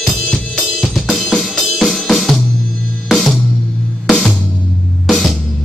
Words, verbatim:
(no speech)